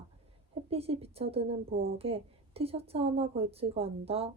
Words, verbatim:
햇빛이 비쳐드는 부엌에 티셔츠 하나 걸치고 앉아